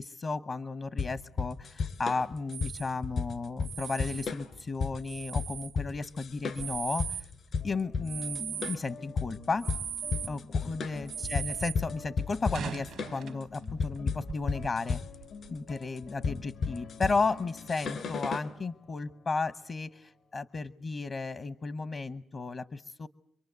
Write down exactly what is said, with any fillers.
Spesso quando non riesco a, mhmm, diciamo, trovare delle soluzioni o comunque non riesco a dire di no, io, mhmm, mi sento in colpa, o cu de cioè nel senso mi sento in colpa quando ries quando appunto non mi pos devo negare per i dati oggettivi, però mi sento anche in colpa se, ehm, per dire in quel momento la perso